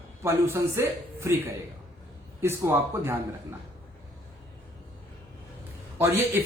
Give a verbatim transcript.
Pollution से free करेगा। इसको आपको ध्यान में रखना है। और ये